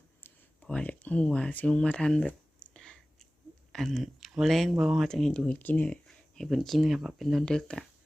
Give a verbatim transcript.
เพราะว่าอยากหัวสิลงมาทันแบบอันหัวแรงบ่จังให้อยู่ให้กินให้ให้เพิ่นกินกับว่าเป็นตอนดึกอ่ะ